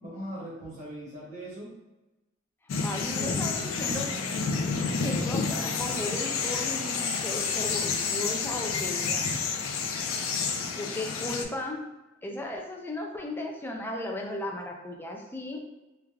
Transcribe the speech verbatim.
vamos a responsabilizar de eso. Aí eu estava dizendo que vamos correr por esa botella. Porque culpa, esa, eso sí no fue intencional, bueno, la maracuyá sí,